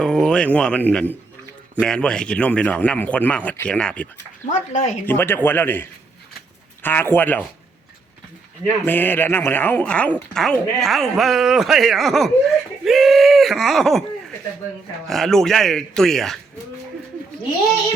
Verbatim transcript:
โอ้ยงัวมันนั่นแมนว่าให้กินนมพี่น้องน้ำคนมากหดเถียงหน้าพี่หมดเลยเห็นกินพัชขวดแล้วนี่ห้าขวดแล้วแม่แล้วนั่งมาเอาเอาเอาเอาเบอร์ให้เอานี่เอาลูกใหญ่ตุ้ยอ่ะ